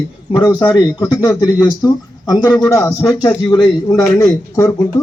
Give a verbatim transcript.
మరోసారి కృతజ్ఞతలు తెలియజేస్తూ అందరూ కూడా స్వేచ్ఛా జీవులై ఉండాలని కోరుకుంటూ